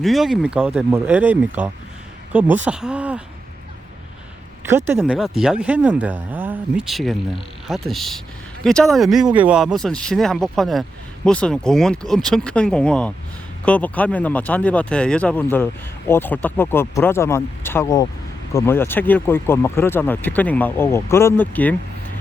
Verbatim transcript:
뉴욕입니까? 어디 뭐 엘에이입니까? 그 무슨 하 그때는 내가 이야기 했는데 아 미치겠네. 하여튼 씨 그 있잖아요. 미국에 와 무슨 시내 한복판에 무슨 공원 엄청 큰 공원 그 가면은 막 잔디밭에 여자분들 옷 홀딱 벗고 브라자만 차고 그 뭐야 책 읽고 있고 막 그러잖아요. 피크닉 막 오고 그런 느낌.